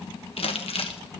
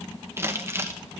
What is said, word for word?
(no speech)